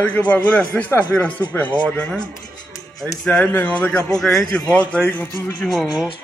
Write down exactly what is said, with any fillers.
Que o bagulho é sexta-feira super roda, né? É isso aí, meu irmão. Daqui a pouco a gente volta aí com tudo que rolou.